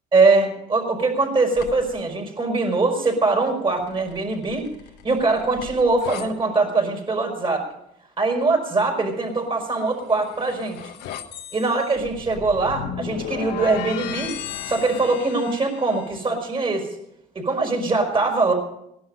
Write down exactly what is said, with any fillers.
É, o, o que aconteceu foi assim, a gente combinou, separou um quarto no Airbnb e o cara continuou fazendo contato com a gente pelo WhatsApp. Aí no WhatsApp ele tentou passar um outro quarto pra gente. E na hora que a gente chegou lá, a gente queria o do Airbnb, só que ele falou que não tinha como, que só tinha esse. E como a gente já estava